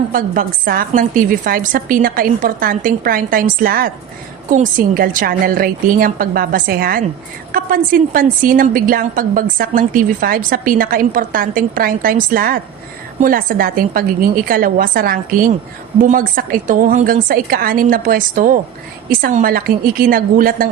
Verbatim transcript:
ang pagbagsak ng T V five sa pinaka-importanteng primetime slot. Kung single channel rating ang pagbabasehan, kapansin-pansin ang biglaang pagbagsak ng T V five sa pinaka-importanteng primetime slot. Mula sa dating pagiging ikalawa sa ranking, bumagsak ito hanggang sa ika-anim na pwesto. Isang malaking ikinagulat ng